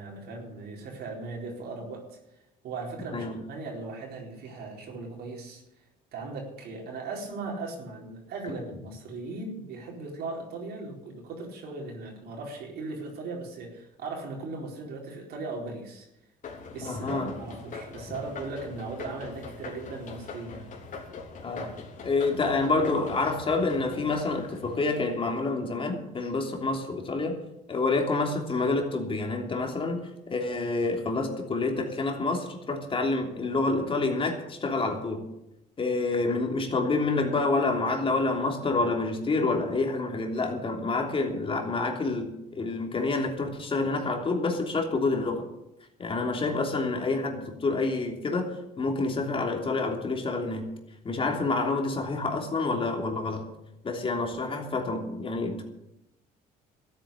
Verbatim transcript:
يعني فاهم، يسافر ألمانيا دي في أقرب وقت. وعلى فكرة مش مم. ألمانيا لوحدها اللي فيها شغل كويس. أنت عندك، أنا أسمع أسمع إن أغلب المصريين بيحبوا يطلعوا إيطاليا لكثرة الشغل اللي هناك. ما أعرفش إيه اللي في إيطاليا، بس أعرف إن كل المصريين دلوقتي في إيطاليا أو باريس. السبب ما أها. أعرفوش، بس أعرف بقول لك إن عقود العمل هناك كتيرة جدا للمصريين. اه إيه ده، يعني برضو عارف سبب ان في مثلا اتفاقيه كانت معموله من زمان بين بس مصر وايطاليا، آه، وليكن مثلا في المجال الطبي. يعني انت مثلا آه، خلصت كليتك هنا في مصر، تروح تتعلم اللغه الايطالي هناك تشتغل على طول. آه، من- مش طالبين منك بقى ولا معادله ولا ماستر ولا ماجستير ولا اي حاجه من الحاجات دي. لا، انت معاك ال- معاك ال- الامكانيه انك تروح تشتغل هناك على طول، بس بشرط وجود اللغه. يعني انا شايف اصلا ان اي حد دكتور اي كده ممكن يسافر على ايطاليا على طول يشتغل هناك. مش عارف المعلومة دي صحيحة أصلا ولا ولا غلط، بس يعني لو صحيحة فتم يعني.